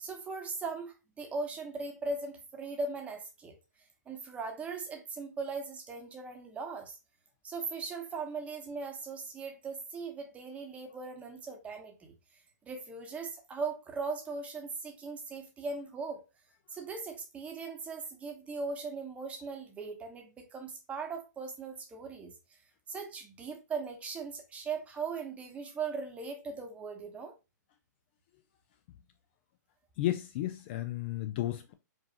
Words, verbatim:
So for some, the ocean represents freedom and escape, and for others, it symbolizes danger and loss. So fisher families may associate the sea with daily labor and uncertainty. Refugees have crossed oceans seeking safety and hope. So these experiences give the ocean emotional weight and it becomes part of personal stories. Such deep connections shape how individuals relate to the world, you know. Yes, yes, and those